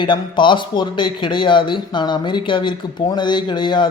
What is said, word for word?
இடம் பாஸ்போர்ட்டே கிடையாது, நான் அமெரிக்காவிற்கு போனதே கிடையாது.